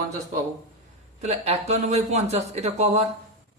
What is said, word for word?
পঞ্চাশ পাবো। তাহলে একানব্বই পঞ্চাশ এটা কবার,